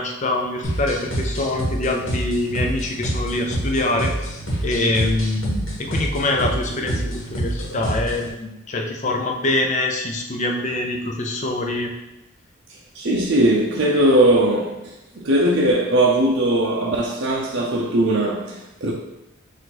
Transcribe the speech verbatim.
città universitaria perché so anche di altri miei amici che sono lì a studiare e, e quindi com'è la tua esperienza in questa università? È, cioè ti forma bene, si studia bene, i professori? Sì, sì, credo, credo che ho avuto abbastanza fortuna per